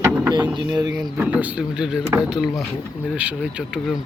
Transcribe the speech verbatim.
engineering and builders লিমিটেডের বায়তুল মাহমুদ মিরেশ্বরী চট্টগ্রাম